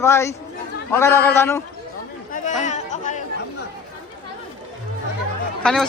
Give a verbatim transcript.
भाइ अगाडि अगाडि जानु खाने